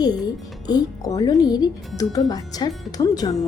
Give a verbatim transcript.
এই কলোনির দুটো বাচ্চার প্রথম জন্ম